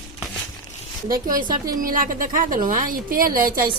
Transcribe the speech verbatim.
देखियो ई सब चीज मिला के दिखा देलहुँ। ये तेल है चाहे